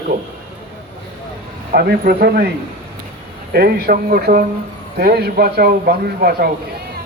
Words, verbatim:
আমি প্রথমেই এই সংগঠন দেশ বাঁচাও মানুষ বাঁচাওকে